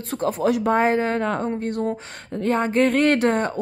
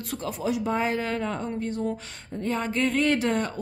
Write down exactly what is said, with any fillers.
Bezug auf euch beide, da irgendwie so, ja, Gerede